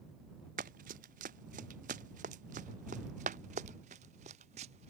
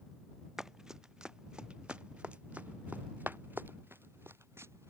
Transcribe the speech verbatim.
(no speech)